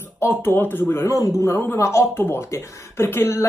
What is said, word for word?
otto volte superiore, non una, non due, ma otto volte, perché la